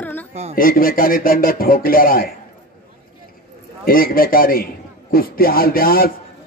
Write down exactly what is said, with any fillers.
एकमेकांनी दंड ठोकलेला आहे. एकमेकांनी कुस्ती हाल द्यास